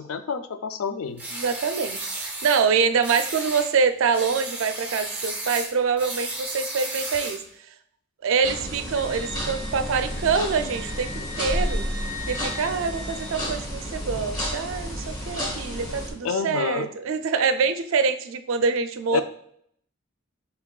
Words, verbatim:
Não, deixa eu passar o mês. Exatamente. Não, e ainda mais quando você tá longe, vai pra casa dos seus pais, provavelmente você experimenta isso. Eles ficam, eles ficam paparicando a gente o tempo inteiro. Porque fica, ah, eu vou fazer tal coisa que você gosta. Ah, não sei o que, filha, tá tudo uhum. certo. Então, é bem diferente de quando a gente morre.